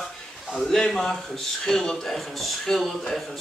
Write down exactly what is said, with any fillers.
Alleen maar geschilderd en geschilderd en geschilderd.